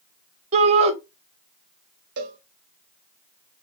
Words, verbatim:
(no speech)